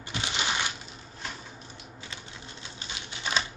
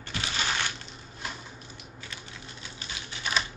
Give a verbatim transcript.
(no speech)